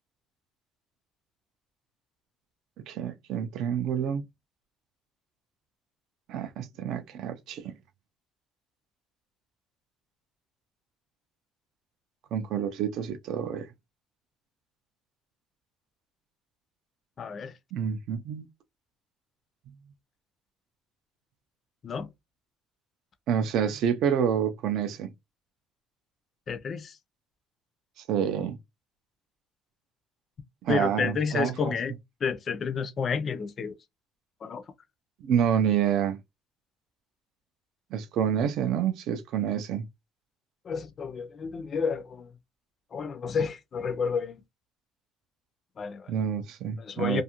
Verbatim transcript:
Ok, aquí un triángulo. Ah, este me va a quedar chimba. Con colorcitos y todo, eh. A ver, Ujú. ¿no? O sea, sí, pero con ese. Tetris. Sí. Pero Ah, Tetris es ah, con E. fácil. Te- Tetris no es con X, los tíos. Bueno, No, ni idea. Es con ese, ¿no? Sí, es con ese. pues hasta donde yo tenía entendido era con... ah, bueno, no sé, no recuerdo bien. Vale, vale. No sé. Pues voy yo.